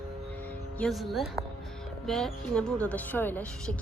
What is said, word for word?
yazılı ve yine burada da şöyle şu şekilde